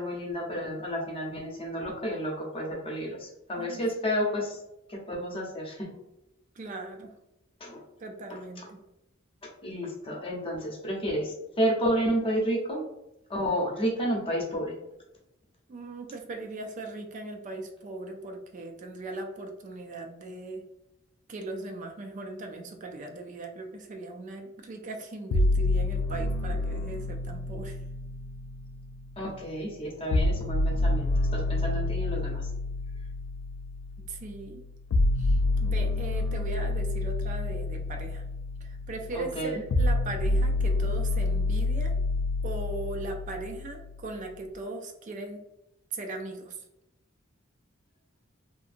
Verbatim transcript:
muy linda, pero a la final viene siendo loca y el loco puede ser peligroso. A ver si es feo, pues, ¿qué podemos hacer? Claro, totalmente. Listo, entonces, ¿prefieres ser pobre en un país rico o rica en un país pobre? Mm, preferiría ser rica en el país pobre porque tendría la oportunidad de que los demás mejoren también su calidad de vida. Creo que sería una rica que invertiría en el país para que deje de ser tan pobre. Ok, sí, está bien, es un buen pensamiento. Estás pensando en ti y en los demás. Sí. Ve, eh, te voy a decir otra de, de pareja. ¿Prefieres Ok. ser la pareja que todos envidian o la pareja con la que todos quieren ser amigos?